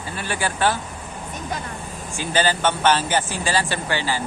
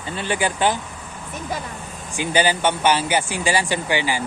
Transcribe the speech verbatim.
Anong lugar to? Sindalan. Sindalan, Pampanga. Sindalan, San Fernando.